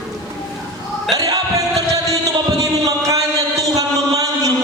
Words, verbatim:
Dari apa yang terjadi itu Bapak Ibu, makanya Tuhan memanggil